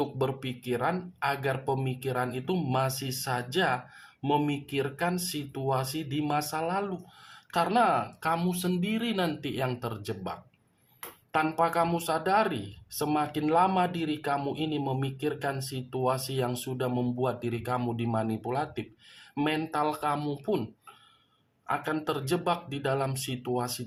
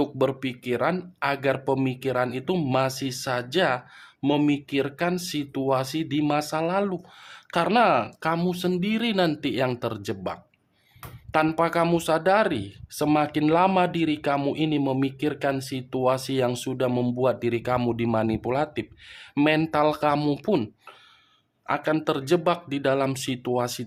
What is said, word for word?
untuk berpikiran agar pemikiran itu masih saja memikirkan situasi di masa lalu. Karena kamu sendiri nanti yang terjebak. Tanpa kamu sadari, semakin lama diri kamu ini memikirkan situasi yang sudah membuat diri kamu dimanipulatif, mental kamu pun akan terjebak di dalam situasi